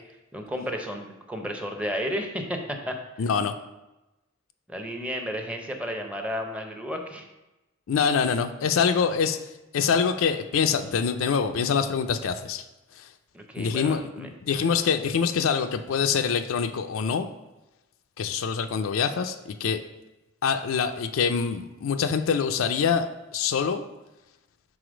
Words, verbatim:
un compresor, compresor de aire. No, no. La línea de emergencia para llamar a una grúa. No, no, no, no. Es algo, es, es algo que piensa, de, de nuevo, piensa en las preguntas que haces. Okay, dijimos, bueno, me... dijimos, que, dijimos que es algo que puede ser electrónico o no, que se suele usar cuando viajas y que, a, la, y que mucha gente lo usaría solo